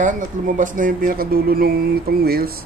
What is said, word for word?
At lumabas na yung pinakadulo nung itong wheels.